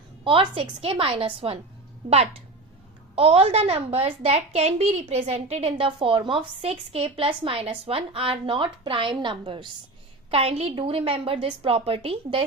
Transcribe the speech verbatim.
or six k minus one. But all the numbers that can be represented in the form of six k plus minus one are not prime numbers. Kindly do remember this property.